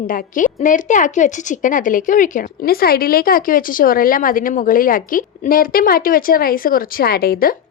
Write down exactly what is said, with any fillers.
ഉണ്ടാക്കി നേരത്തെ ആക്കി വെച്ച ചിക്കൻ അതിലേക്ക് ഒഴിക്കണം. ഇനി സൈഡിലേക്ക് ആക്കി വെച്ച ചോറെല്ലാം അതിന് മുകളിലാക്കി നേരത്തെ മാറ്റി വെച്ച റൈസ് കുറച്ച് ആഡ് ചെയ്ത്